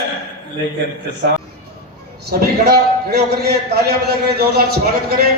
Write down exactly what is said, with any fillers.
लेकिन किसान सभी खड़ा खड़े होकर के तालियां बजा कर जोरदार स्वागत करें।